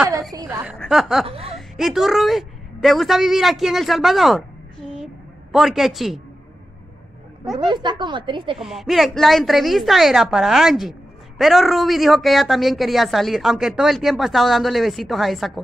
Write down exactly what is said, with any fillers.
¿Y tú, Ruby? ¿Te gusta vivir aquí en El Salvador? Sí. ¿Por qué, Chi? Ruby está como triste, como... Miren, la entrevista era para Angie, pero Ruby dijo que ella también quería salir, aunque todo el tiempo ha estado dándole besitos a esa cosa.